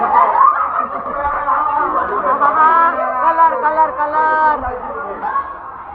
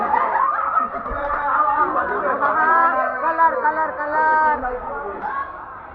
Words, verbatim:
Color, color, color.